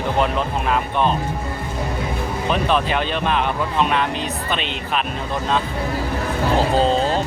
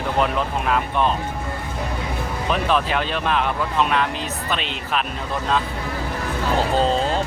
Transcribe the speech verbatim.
ทุกคนรถห้องน้ำก็คนต่อแถวเยอะมากครับรถห้องน้ำมีสี่คันนะทุกคนนะโอ้โห